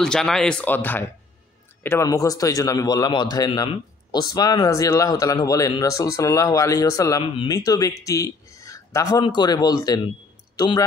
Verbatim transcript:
জানায়েজ অধ্যায়, এটা আমার মুখস্থ, এই জন্য আমি বললাম অধ্যায়ের নাম। ওসমান রাদিয়াল্লাহু তাআলা আনহু বলেন, রাসূল সাল্লাল্লাহু আলাইহি ওয়াসাল্লাম মৃত ব্যক্তি দাফন করে বলতেন, তোমরা